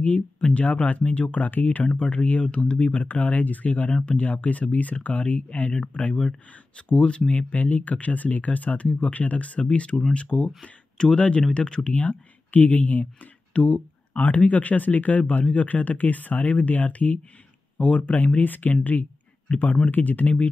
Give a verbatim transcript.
कि पंजाब राज्य में जो कड़ाके की ठंड पड़ रही है और धुंध भी बरकरार है, जिसके कारण पंजाब के सभी सरकारी एडेड प्राइवेट स्कूल्स में पहली कक्षा से लेकर सातवीं कक्षा तक सभी स्टूडेंट्स को चौदह जनवरी तक छुट्टियां की गई हैं। तो आठवीं कक्षा से लेकर बारहवीं कक्षा तक के सारे विद्यार्थी और प्राइमरी सेकेंडरी डिपार्टमेंट के जितने भी